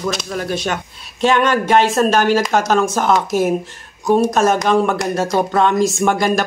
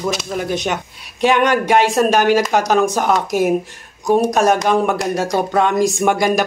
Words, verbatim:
Buras talaga siya. Kaya nga guys, ang dami nagtatanong sa akin kung talagang maganda to. Promise, maganda